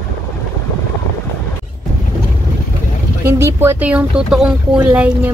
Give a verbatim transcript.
Hindi po ito yung totoong kulay niya.